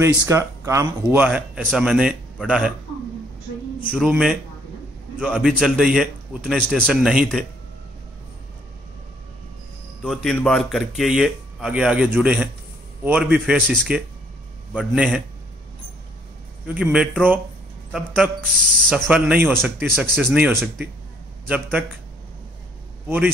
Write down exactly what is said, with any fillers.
इसका काम हुआ है ऐसा मैंने पढ़ा है। शुरू में जो अभी चल रही है उतने स्टेशन नहीं थे, दो तीन बार करके ये आगे आगे जुड़े हैं और भी फेस इसके बढ़ने हैं, क्योंकि मेट्रो तब तक सफल नहीं हो सकती, सक्सेस नहीं हो सकती जब तक पूरी